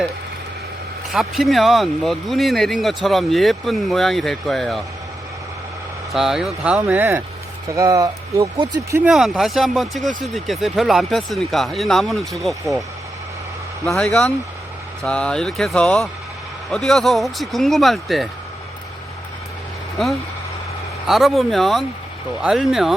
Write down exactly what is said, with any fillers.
다 피면 뭐 눈이 내린 것처럼 예쁜 모양이 될 거예요. 자, 그래서 다음에 제가 요 꽃이 피면 다시 한번 찍을 수도 있겠어요. 별로 안 폈으니까. 이 나무는 죽었고. 하여간 자, 이렇게 해서 어디 가서 혹시 궁금할 때 어? 알아보면 또 알면